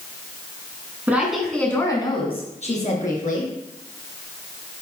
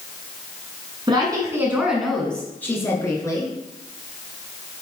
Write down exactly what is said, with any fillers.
But I think Theodora knows, she said briefly.